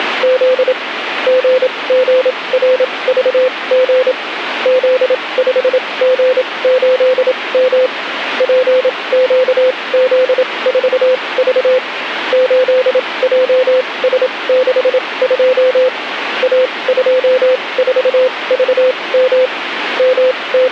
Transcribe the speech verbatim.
(no speech)